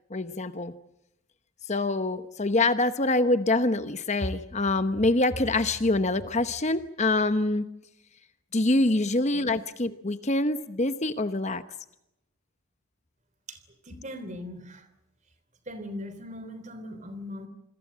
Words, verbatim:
for example. So, so yeah, that's what I would definitely say. Um, maybe I could ask you another question. Um, do you usually like to keep weekends busy or relaxed? Depending, depending. There's a moment on the on month